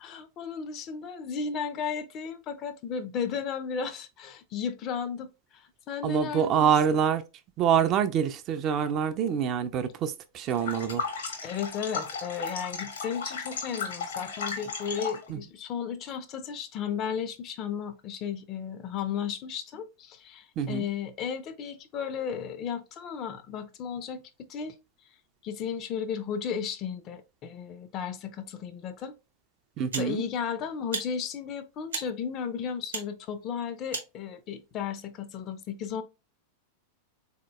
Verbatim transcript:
Onun dışında zihnen gayet iyiyim fakat böyle bedenen biraz yıprandım. Sen Ama bu nelerde iyisin? ağrılar, bu ağrılar geliştirici ağrılar değil mi yani? Böyle pozitif bir şey olmalı bu. Evet, evet. Eee, yani gittiğim için çok memnunum. Zaten bir böyle Hı. son üç haftadır tembelleşmiş, hamla şey, eee, hamlaşmıştım. Hı hı. Eee, evde bir iki böyle yaptım ama baktım olacak gibi değil. Gideyim şöyle bir hoca eşliğinde, eee, derse katılayım dedim. Hı Ve hı. iyi geldi ama hoca eşliğinde yapılınca bilmiyorum biliyor musun? Böyle toplu halde eee, bir derse katıldım. sekiz on